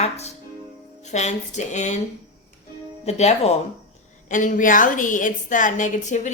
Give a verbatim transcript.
fenced in the devil. And in reality, it's that negativity